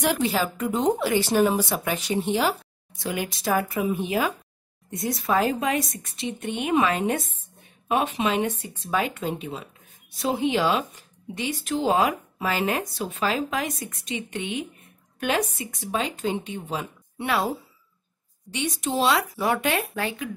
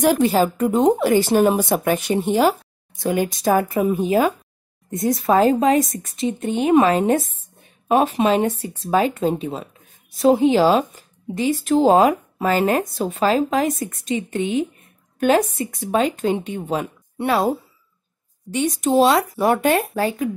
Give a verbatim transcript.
Sir, we have to do rational number subtraction here. So let's start from here. This is five by sixty-three minus of minus six by twenty-one. So here these two are minus. So five by sixty-three plus six by twenty-one. Now these two are not a like